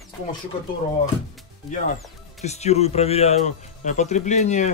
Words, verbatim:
с помощью которого я тестирую и проверяю потребление